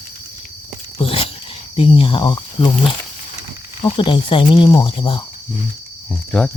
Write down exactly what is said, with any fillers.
เปิดดึงหญ้าออกหลุมเลยเขาคือได้ใส่มินิมอลแต่เบาอืมจอด